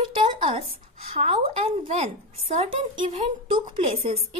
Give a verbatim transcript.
tell us how and when certain event took places.